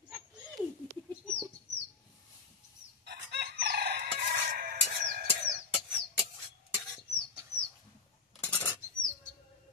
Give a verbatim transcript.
(no speech)